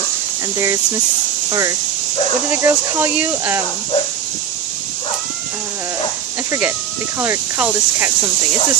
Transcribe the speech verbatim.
and there's Miss, or what do the girls call you? Um, uh, I forget. They call her, call this cat something. It's a